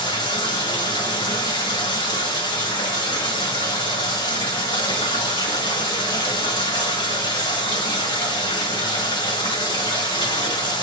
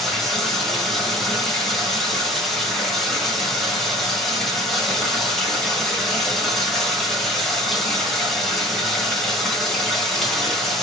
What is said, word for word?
(no speech)